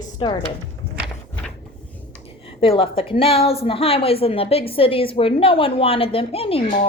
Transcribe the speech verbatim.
started. They left the canals and the highways in the big cities where no one wanted them anymore.